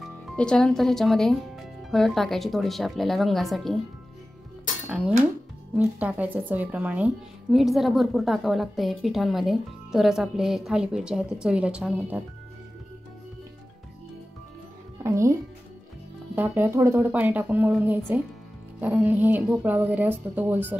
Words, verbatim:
त्याच्यानंतर ह्याच्यामध्ये हळद टाकायची थोडीशी आपल्याला रंगासाठी आणि मीठ टाकायचं चवीप्रमाणे। मीठ जरा भरपूर टाकावं लागतं आहे पिठांमध्ये, तरच आपले थालीपीठ जे आहे ते चवीला छान होतात। आणि आता आपल्याला थोडं थोडं पाणी टाकून मळून घ्यायचं आहे, कारण हे भोपळा वगैरे असतो तो ओलसर